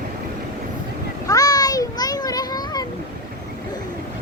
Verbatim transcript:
Hai, may murahan.